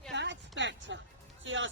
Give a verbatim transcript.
That's better. See, I